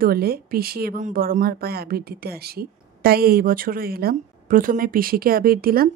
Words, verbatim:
দোলে পিসি এবং বড়মার পায়ে আবির দিতে আসি, তাই এই বছরও এলাম। প্রথমে পিসিকে আবির দিলাম,